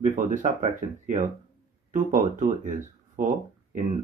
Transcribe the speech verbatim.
before the subtraction. Here two power two is four, in